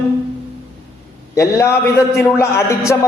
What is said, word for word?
എല്ലാവിധത്തിലുള്ള അടിച്ചമർ